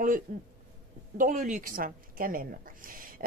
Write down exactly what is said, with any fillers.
dans le, dans le luxe, hein, quand même.